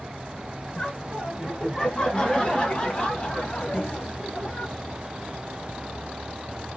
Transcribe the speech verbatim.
(no speech)